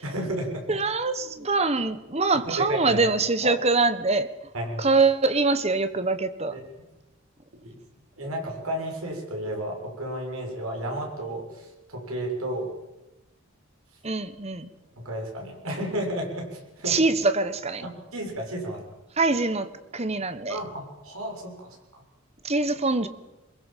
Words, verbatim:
フランスパン、まあ、パンはでも主食なんで、はい。買いますよ、よくバゲット。え、いいですね。え、なんか他にスイスといえば、僕のイメージは山と時計と、うんうん。他ですかね。チーズとかですかね。あ、チーズか、チーズなんですか。ハイジの国なんあ、で。あ、はあ、そっか、そっか。チーズフォンデュ